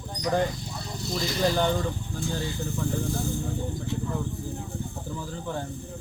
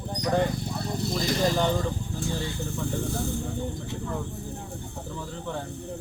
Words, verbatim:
ഇവിടെ കൂടിയിട്ടുള്ള എല്ലാവരോടും നന്ദി അറിയിക്കുന്ന ഫണ്ട് കണ്ടെത്തുന്നതിന് വേണ്ടിയിട്ട് മറ്റൊക്കെ പ്രവർത്തിച്ചതിന് അത്രമാത്രമേ പറയാനുള്ളൂ.